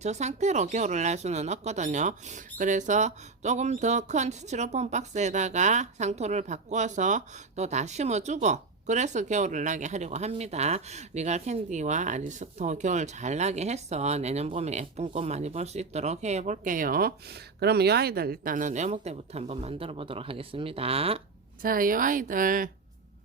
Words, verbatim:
저 상태로 겨울을 날 수는 없거든요. 그래서 조금 더 큰 스티로폼 박스에다가 상토를 바꿔서 또 다 심어주고, 그래서 겨울을 나게 하려고 합니다. 리갈 캔디와 아리스토 겨울 잘 나게 해서 내년 봄에 예쁜 꽃 많이 볼 수 있도록 해 볼게요. 그러면 이 아이들 일단은 외목대부터 한번 만들어 보도록 하겠습니다. 자, 이 아이들